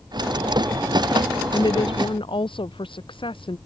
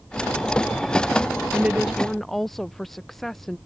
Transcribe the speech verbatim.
And it is one also for success in